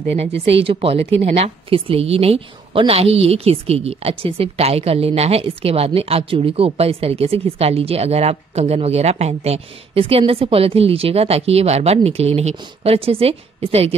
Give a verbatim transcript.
देना, जिससे ये जो पॉलिथीन है ना फिसलेगी नहीं और ना ही ये खिसकेगी। अच्छे से टाई कर लेना है। इसके बाद में आप चूड़ी को ऊपर इस तरीके से खिसका लीजिए अगर आप कंगन वगैरह पहनते हैं। इसके अंदर से पॉलिथीन लीजिएगा ताकि ये बार बार निकले नहीं और अच्छे से इस तरीके